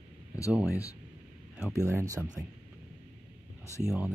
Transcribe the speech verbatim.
As always, I hope you learned something. I'll see you all in the